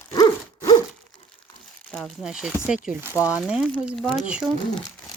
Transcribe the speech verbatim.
Так, значить, це тюльпани, ось бачу.